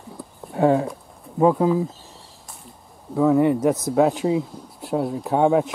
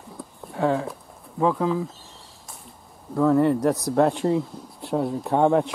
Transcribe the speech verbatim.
Uh, welcome. Going in. That's the battery. Shows the car battery.